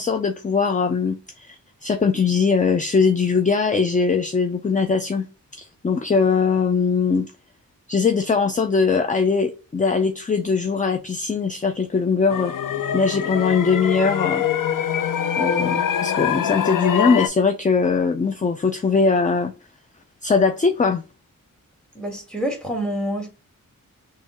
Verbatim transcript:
sorte de pouvoir euh, faire comme tu disais, euh, je faisais du yoga et je, je faisais beaucoup de natation. Donc euh, j'essaie de faire en sorte d'aller d'aller tous les deux jours à la piscine, faire quelques longueurs, euh, nager pendant une demi-heure, euh, euh, parce que bon, ça me fait du bien, mais c'est vrai que bon, faut, faut trouver, euh, s'adapter quoi. Bah, si tu veux, je prends mon,